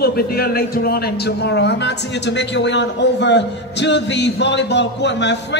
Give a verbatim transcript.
We'll be there later on and tomorrow. I'm asking you to make your way on over to the volleyball court, my friend.